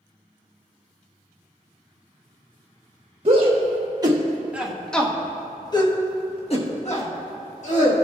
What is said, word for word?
(no speech)